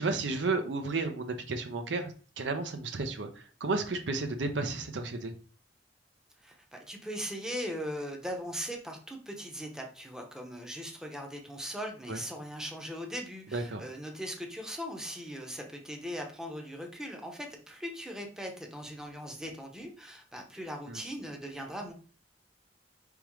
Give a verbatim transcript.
Tu vois, si je veux ouvrir mon application bancaire, carrément ça me stresse, tu vois. Comment est-ce que je peux essayer de dépasser cette anxiété? Bah, tu peux essayer, heu, d'avancer par toutes petites étapes, tu vois? Comme, heu, juste regarder ton solde, mais Ouais, sans rien changer au début. d'accord. Heu, noter ce que tu ressens aussi, heu, ça peut t'aider à prendre du recul. En fait, plus tu répètes dans une ambiance détendue, bah, plus la Mmh. routine, deviendra